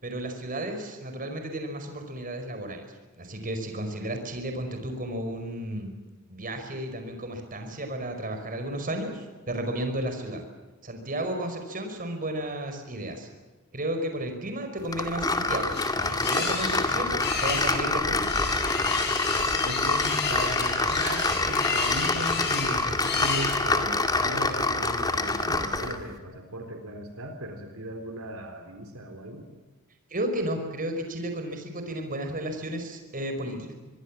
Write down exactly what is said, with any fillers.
Pero las ciudades naturalmente tienen más oportunidades laborales. Así que si consideras Chile, ponte tú como un viaje y también como estancia para trabajar algunos años, te recomiendo la ciudad. Santiago o Concepción son buenas ideas. Creo que por el clima te conviene más Santiago. Si no te Concepción, te vas a venir Creo que no, creo que Chile con México tienen buenas relaciones eh, políticas.